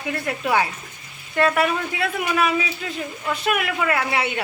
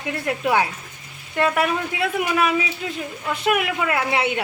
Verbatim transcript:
ঠিক আছে একটু আয় তো তার ঠিক আছে মনে আমি একটু অসর হলে পরে আমি আইরা